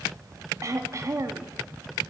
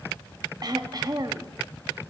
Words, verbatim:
(no speech)